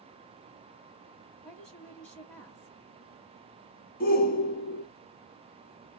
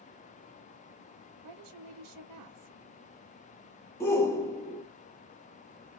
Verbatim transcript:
Where does your ladyship ask?